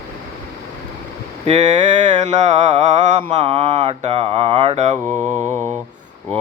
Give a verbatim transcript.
ఎలా మాటాడవో